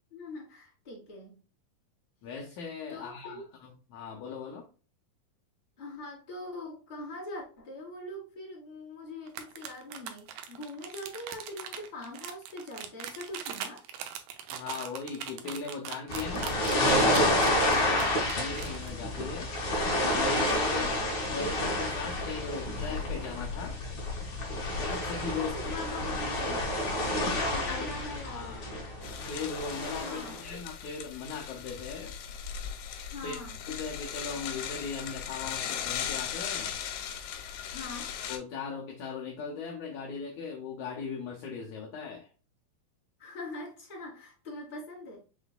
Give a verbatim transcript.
ठीक है। वैसे तो आ, हाँ बोलो बोलो। हाँ, तो कहाँ जाते हैं वो लोग फिर? मुझे ठीक से याद नहीं है, घूमने जाते हैं या फिर उनके फार्म हाउस पे जाते हैं, ऐसा कुछ है ना? हाँ वही कि पहले वो जानती है ना कि वो मंदिर में जाते हैं। मेरे फ्रेंड के साथ कहीं उत्तरायण पे जाना था, फ्रेंड सभी दोस्त हाँ हाँ हाँ हाँ हाँ हाँ याद है। हाँ फिर वो मेरा दोस्त है ना फिर मना कर देते हैं। हाँ फिर हाँ बोलते हैं कि चलो हम इधर ही हमने फार्म हाउस पे घूम के आते हैं। हाँ। वो चारों के चारों निकलते हैं अपने गाड़ी लेके, वो गाड़ी भी मर्सिडीज है, पता है। अच्छा, तुम्हें पसंद है?